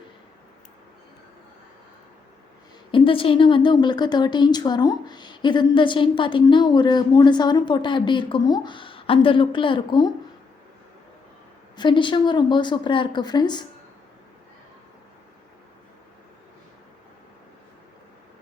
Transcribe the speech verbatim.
இந்த செயினும் வந்து உங்களுக்கு தேர்ட்டி இன்ச் வரும். இது இந்த செயின் பார்த்திங்கன்னா ஒரு மூணு சவரம் போட்டால் எப்படி இருக்குமோ அந்த லுக்கில் இருக்கும். ஃபினிஷிங்கும் ரொம்ப சூப்பராக இருக்குது ஃப்ரெண்ட்ஸ்.